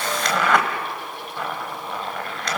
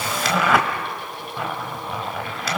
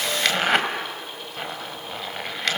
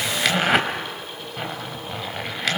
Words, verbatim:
(no speech)